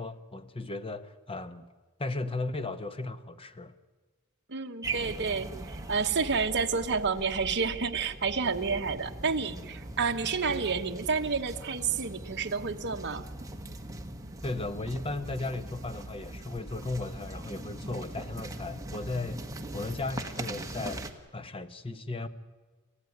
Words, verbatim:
我就觉得，嗯，但是它的味道就非常好吃。嗯，对对，呃，四川人在做菜方面还是还是很厉害的。那你啊，你是哪里人？你们家那边的菜系，你平时都会做吗？对的，我一般在家里做饭的话，也是会做中国菜，然后也会做我家乡的菜。我在我的家是在呃陕西西安。